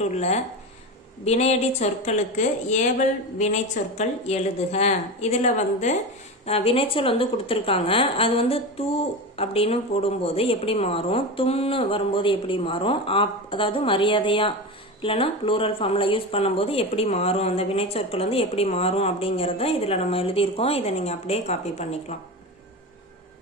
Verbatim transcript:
உள்ள வினையடி சொற்களுக்கு ஏவல் வினை சொற்கள் எழுதுக. இதுல வந்து வினைச்சொல் வந்து கொடுத்துருக்காங்க. அது வந்து தூ அப்படின்னு போடும்போது எப்படி மாறும், தும்னு வரும்போது எப்படி மாறும், ஆப் அதாவது மரியாதையா இல்லைன்னா ப்ளூரல் ஃபார்ம்ல யூஸ் பண்ணும்போது எப்படி மாறும், அந்த வினைச்சொற்கள் வந்து எப்படி மாறும் அப்படிங்கிறத இதுல நம்ம எழுதியிருக்கோம். இதை நீங்க அப்படியே காப்பி பண்ணிக்கலாம்.